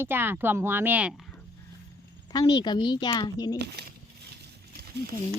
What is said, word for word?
จ้าท่วมหัวแม่ทั้งนี้ก็มีจ้าอยู่นี่นี่ก็มี